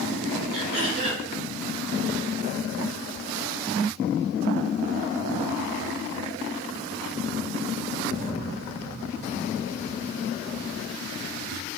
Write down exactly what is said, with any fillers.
(no speech)